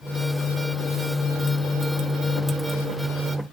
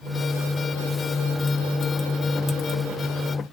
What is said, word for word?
(no speech)